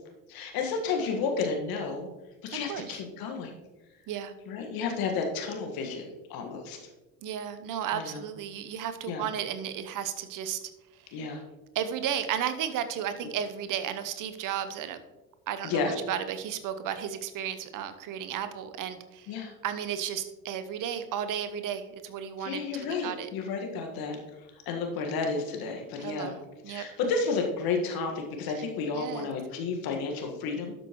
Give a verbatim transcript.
And sometimes you will get a no, but Of you have to course. keep going, Yeah. right? You have to have that tunnel vision almost. Yeah, no, Yeah. absolutely. You you have to Yeah. want it, and it has to just Yeah. every day, and I think that too. I think every day. I know Steve Jobs, I don't I don't know much Yes. about it, but he spoke about his experience, uh, creating Apple, and Yeah. I mean, it's just every day, all day, every day. It's what he Yeah, wanted you're until he right. got it. You're right about that. And look where that is today. But yeah. Hello. Yep. But this was a great topic because I think we all want Yeah. to achieve financial freedom.